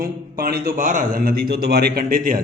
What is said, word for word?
ਪਾਣੀ ਤੋਂ ਬਾਹਰ ਆ ਜਾ, ਨਦੀ ਤੋਂ ਦੁਬਾਰੇ ਕੰਢੇ ਤੇ ਆ